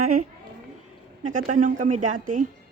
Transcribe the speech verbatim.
Nakatanong kami dati